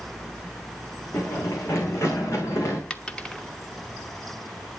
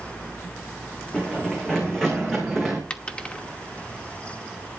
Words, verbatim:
(no speech)